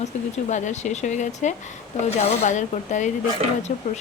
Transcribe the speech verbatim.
সমস্ত কিছু বাজার শেষ হয়ে গেছে, তো যাবো বাজার করতে। আর এই যে দেখতে পাচ্ছ